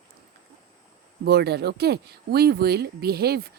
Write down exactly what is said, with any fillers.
border. Okay, we will behave